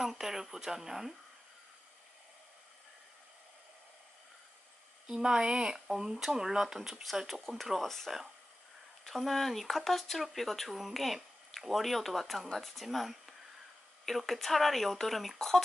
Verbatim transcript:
상태를 보자면 이마에 엄청 올라왔던 좁쌀 조금 들어갔어요. 저는 이 카타스트로피가 좋은 게 워리어도 마찬가지지만 이렇게 차라리 여드름이 커져